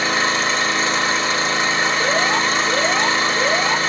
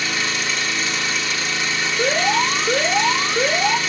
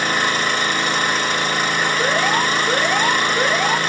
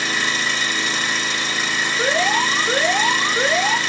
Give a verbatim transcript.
(no speech)